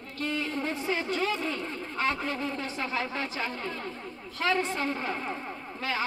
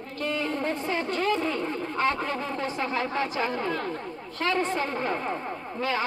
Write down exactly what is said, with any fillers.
कि मुझसे जो भी आप लोगों को सहायता चाहिए हर संभव मैं